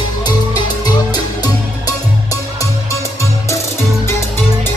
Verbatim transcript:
(no speech)